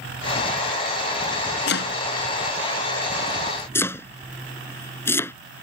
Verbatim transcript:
(no speech)